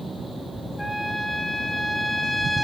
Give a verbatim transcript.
(no speech)